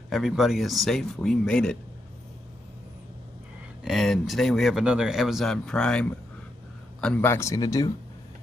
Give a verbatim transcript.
Everybody is safe. We made it. And today we have another Amazon Prime unboxing to do.